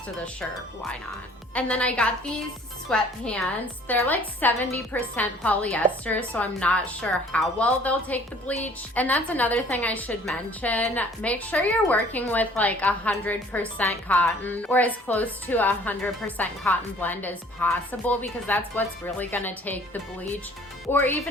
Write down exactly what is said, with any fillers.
to the shirt, why not? And then I got these sweatpants. They're like seventy percent polyester, so I'm not sure how well they'll take the bleach. And that's another thing I should mention. Make sure you're working with like one hundred percent cotton or as close to a one hundred percent cotton blend as possible, because that's what's really gonna take the bleach, or even